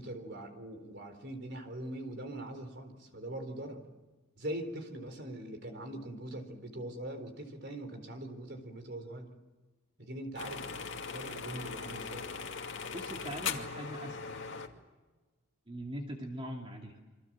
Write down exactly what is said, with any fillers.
وع- و- وعارفين الدنيا حواليهم ايه، وده منعزل خالص، فده برضو ضرر. زي الطفل مثلا اللي كان عنده كمبيوتر في البيت وهو صغير، والطفل تاني ما كانش عنده كمبيوتر في البيت وهو صغير. اكيد انت عارف الفرق بينهم بيبقى عامل ازاي. بص التعلم محتاج مؤثر، ان إن انت تمنعهم عليه.